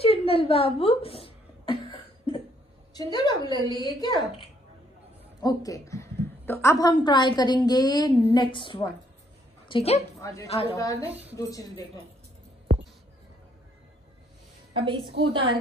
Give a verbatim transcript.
चुंदल बाबू चुंदल बाबू लग लिए क्या? ओके तो अब हम ट्राई करेंगे नेक्स्ट वन, ठीक है? आ जाओ, दो चीज देखें। अब इसको उतार